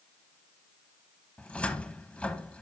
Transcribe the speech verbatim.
(no speech)